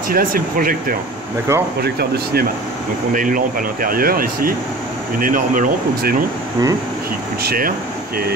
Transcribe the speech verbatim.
Ici là c'est le projecteur. D'accord. Projecteur de cinéma. Donc on a une lampe à l'intérieur ici, une énorme lampe au xénon mmh. qui coûte cher.